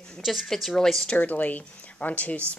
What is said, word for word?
just fits really sturdily onto